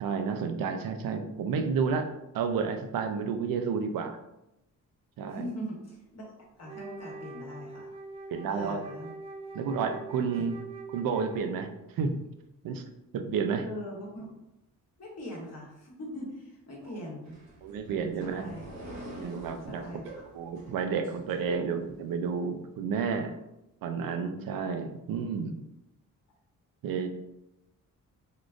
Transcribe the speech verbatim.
ใช่น่าสนใจใช่ใช่ผมไม่ดูละเอาเวิร์ดไอน์สไตน์ผมไปดูพระเยซูดีกว่าใช่ได้ค่ะให้โอกาสเปลี่ยนได้ค่ะเปลี่ยนได้เอ่แล้วอแล้วคุณออยคุณคุณโบจะเปลี่ยนไหมจะเปลี่ยนไหมเออไม่เปลี่ยนค่ะไม่เปลี่ยนผมไม่เปลี่ยนใช่ไหมใช่ยังแบบใช่จากของวัยเด็กของตัวเองดูจะไปดูคุณแม่ตอนนั้นใช่อืมโอเค